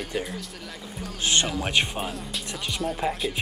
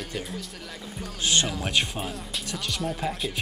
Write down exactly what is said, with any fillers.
There. So much fun. Such a small package.